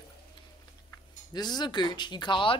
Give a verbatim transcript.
This is a Gucci card.